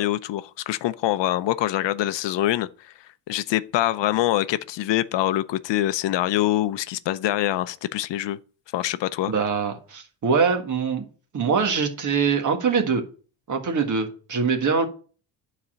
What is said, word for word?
et autour. Ce que je comprends en vrai, hein. Moi, quand j'ai regardé la saison un, j'étais pas vraiment euh, captivé par le côté euh, scénario ou ce qui se passe derrière, hein. C'était plus les jeux. Enfin, je sais pas toi. Bah ouais, m- moi j'étais un peu les deux. Un peu les deux. J'aimais bien.